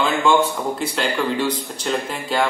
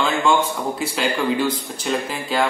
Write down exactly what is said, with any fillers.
comment box, आपको किस type का वीडियोस अच्छे लगते हैं, क्या